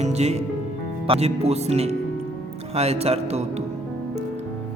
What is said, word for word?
म्हणजे पाजे पोचणे हा याचा अर्थ होतो.